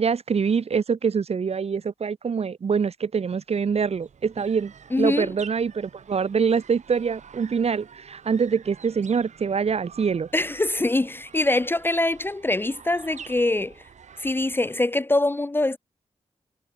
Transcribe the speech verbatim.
ya escribir eso que sucedió ahí, eso fue ahí como de, bueno, es que tenemos que venderlo, está bien, lo Ujú. perdono ahí, pero por favor denle a esta historia un final antes de que este señor se vaya al cielo. Sí, y de hecho él ha hecho entrevistas de que sí dice, sé que todo mundo